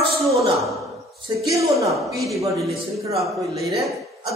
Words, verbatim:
Slona, Sekilona, P. the body listen, Kara, later.